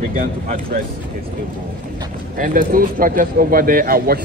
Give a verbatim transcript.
began to address his people. And the two structures over there are what